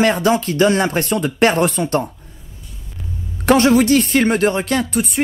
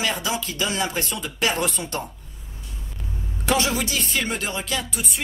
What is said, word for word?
emmerdant qui donne l'impression de perdre son temps. Quand je vous dis film de requin, tout de suite,